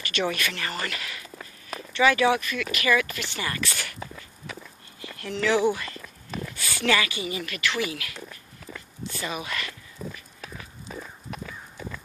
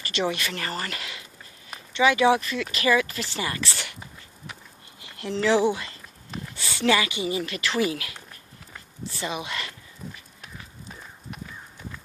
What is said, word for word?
to Joey from now on. Dry dog food, carrot for snacks. And no snacking in between. So...